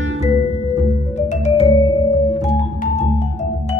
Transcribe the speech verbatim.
(no speech)